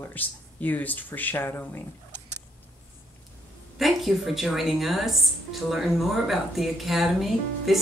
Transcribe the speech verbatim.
colors used for shadowing. Thank you for joining us. To learn more about the Academy, visit